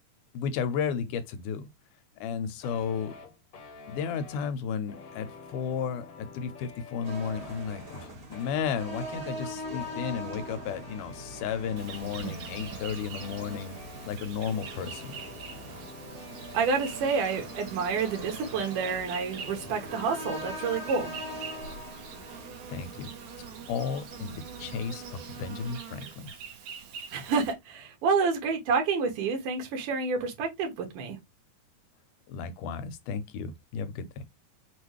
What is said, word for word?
which I rarely get to do. And so there are times when at four, at three fifty, four in the morning, I'm like, oh, man, why can't I just sleep in and wake up at, you know, seven in the morning, eight thirty in the morning, like a normal person? I gotta say, I admire the discipline there and I respect the hustle. That's really cool. Thank you. It's all in the chase of Benjamin Franklin. Well, it was great talking with you. Thanks for sharing your perspective with me. Likewise. Thank you. You have a good day.